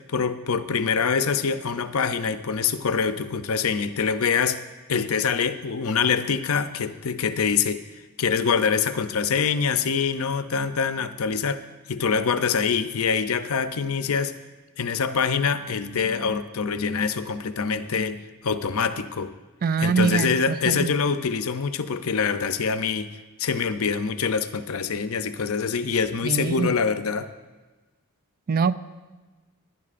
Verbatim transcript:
por, por primera vez así a una página y pones tu correo y tu contraseña y te lo veas, él te sale una alertica que te, que te dice, ¿quieres guardar esa contraseña? Sí, no, tan, tan, actualizar. Y tú las guardas ahí y de ahí ya cada que inicias en esa página, él te autorrellena eso completamente automático. Ah, Entonces mira, esa, esa yo la utilizo mucho porque la verdad sí a mí se me olvidan mucho las contraseñas y cosas así y es muy seguro sí. la verdad. No,